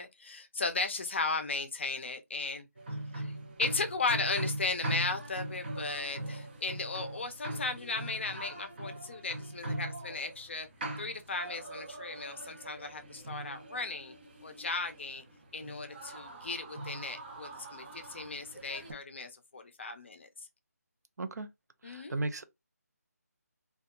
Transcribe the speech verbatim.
So that's just how I maintain it. And it took a while to understand the math of it, but and or, or sometimes, you know, I may not make my forty-two. That just means I got to spend an extra three to five minutes on the treadmill. Sometimes I have to start out running or jogging in order to get it within that, whether it's going to be fifteen minutes a day, thirty minutes, or forty-five minutes. Okay. That hmm makes